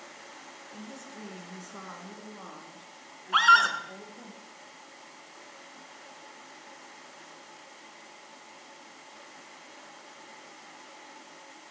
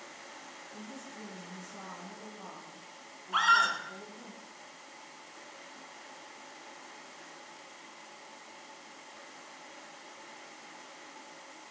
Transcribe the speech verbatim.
In his dream he saw Amida Lal and said,